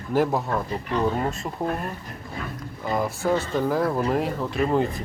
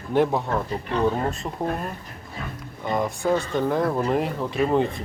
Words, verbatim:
небагато корму сухого, а все остальне вони отримують